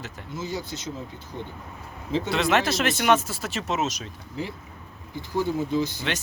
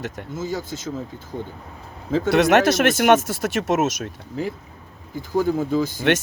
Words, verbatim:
Ну як це, що ми підходимо? Ми То ви знаєте, що ви сімнадцяту статтю порушуєте? Ми підходимо до осіб.